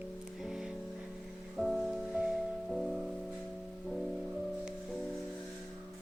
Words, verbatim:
(no speech)